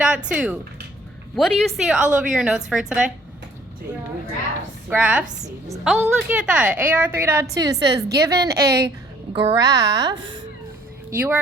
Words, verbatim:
Dot two. What do you see all over your notes for today? Graphs. Graphs. Oh, look at that. A R three point two says, given a graph, you are